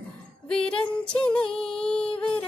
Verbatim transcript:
विरंचिनी